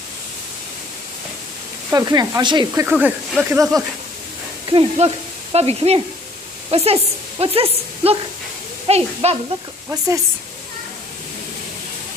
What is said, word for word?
Bubby, come here. I'll show you. Quick, quick, quick. Look, look, look. Come here. Look. Bubby, come here. What's this? What's this? Look. Hey, Bubby, look. What's this?